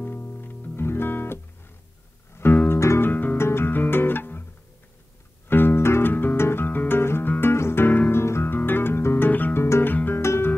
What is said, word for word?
(no speech)